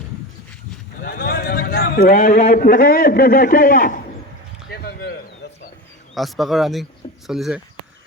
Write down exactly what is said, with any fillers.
পাঁচ পাকৰ ৰানিং চলিছে।